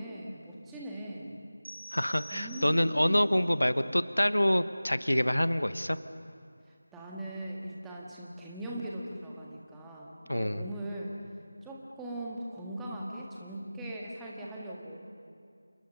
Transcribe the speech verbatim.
멋지네. 너는 언어 공부 음. 말고 또 따로 자기 계발하는 거 있어? 나는 일단 지금 갱년기로 들어가니까 내 어. 몸을 조금 건강하게 젊게 살게 하려고